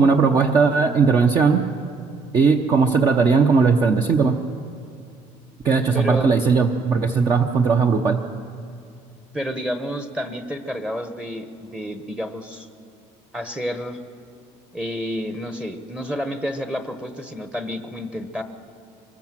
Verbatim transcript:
una propuesta de intervención y cómo se tratarían como los diferentes síntomas. Que de hecho esa parte la Pero, hice yo, porque este trabajo fue un trabajo grupal. pero digamos, también te encargabas de, de, digamos, hacer, eh, no sé, no solamente hacer la propuesta, sino también como intentar